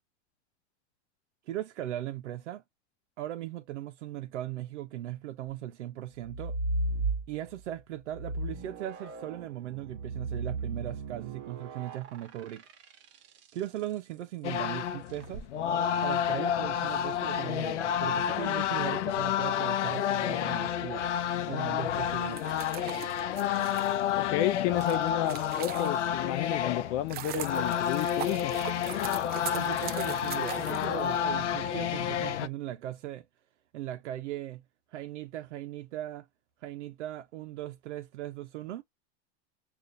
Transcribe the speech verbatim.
Quiero escalar la empresa. Ahora mismo tenemos un mercado en México que no explotamos al cien por ciento y eso se va a explotar. La publicidad se va a hacer solo en el momento en que empiecen a salir las primeras casas y construcciones hechas con Ecobrick. Quiero hacer los doscientos cincuenta mil pesos para escalar la producción de pesos porque Ok, ¿tienes algunas fotos, imágenes donde podamos ver el monitoreo que en la casa, en la calle Jainita, Jainita, Jainita uno dos tres tres dos uno.